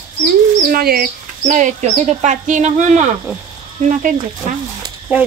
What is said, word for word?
nó về nó về chuột cái tụi ba chi nó hả mà nó tên gì đó